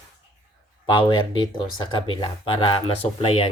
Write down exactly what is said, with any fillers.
power dito sa kabila para masupplyan